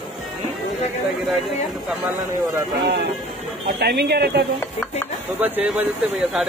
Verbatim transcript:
संभालना नहीं हो रहा था। और टाइमिंग क्या रहता था? सुबह छह बजे से भैया साढ़े